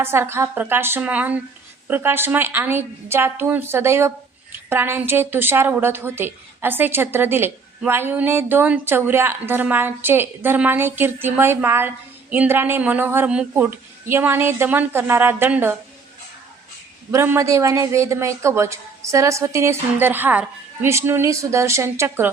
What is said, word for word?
सारखा प्रकाशमान प्रकाशमय आणि ज्यातून सदैव प्राण्यांचे तुषार उडत होते असे छत्र दिले. वायूने दोन चौऱ्या धर्माचे धर्माने कीर्तिमय माळ, इंद्राने मनोहर मुकुट, यमाने दमन करणारा दंड, ब्रह्मदेवाने वेदमय कवच, सरस्वतीने सुंदर हार, विष्णूंनी सुदर्शन चक्र,